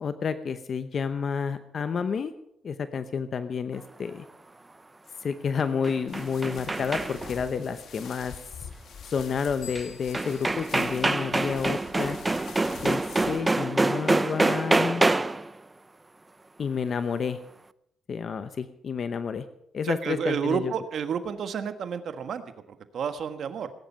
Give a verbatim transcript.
Otra que se llama Ámame, esa canción también, este, se queda muy muy marcada porque era de las que más sonaron de de ese grupo, y también había otra que se llamaba Y me enamoré, se llamaba así, Y me enamoré. O sea, Esas que el tres el canciones yo creo grupo el grupo entonces es netamente romántico, porque todas son de amor.